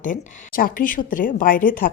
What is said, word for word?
চাকরি সূত্রে বাইরে থাক